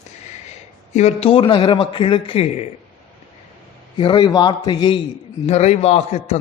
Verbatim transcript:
இவர் தூர் நகர மக்களுக்கு இறை வார்த்தையை நிறைவாக தந்தார்.